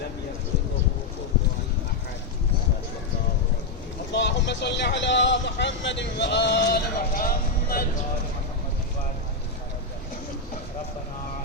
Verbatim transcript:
لم يكن له كفوا أحد. اللهم صل على محمد وآل محمد.